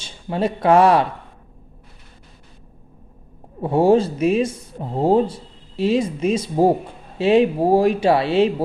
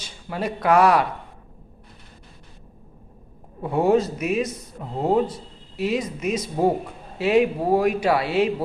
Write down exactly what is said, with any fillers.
মানে কার, hose this hose is this book, এই বইটা এই